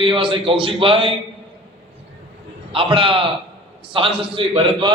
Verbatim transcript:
કૌશિકભાઈ, આપણા સાંસદ શ્રી ભરતભાઈ